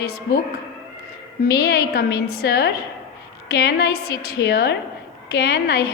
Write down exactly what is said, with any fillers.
this book. May I come in, sir? Can I sit here? Can I